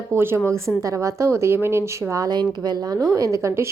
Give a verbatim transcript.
పూజ ముగిసిన తర్వాత ఉదయమే నేను శివాలయానికి వెళ్ళాను. ఎందుకంటే